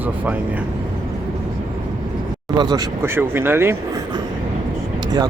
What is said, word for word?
Bardzo fajnie. Bardzo szybko się uwinęli. Ja